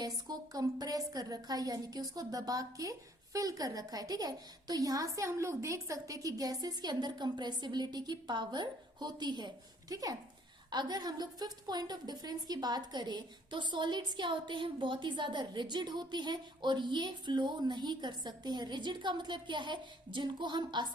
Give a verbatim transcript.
Gas को compress कर रखा है, यानी कि उसको दबा के फिल कर रखा है। ठीक है, तो यहां से हम लोग देख सकते हैं कि गैसेस के अंदर कंप्रेसिबिलिटी की पावर होती है। ठीक है, अगर हम लोग फिफ्थ पॉइंट ऑफ डिफरेंस की बात करें तो सॉलिड्स क्या होते हैं, बहुत ही ज्यादा रिजिड होते हैं और ये फ्लो नहीं कर सकते हैं। रिजिड का मतलब क्या है, जिनको हम